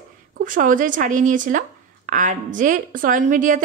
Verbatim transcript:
খুব সহজেই ছাড়িয়ে নিয়েছিলাম। আর যে সয়েল মিডিয়াতে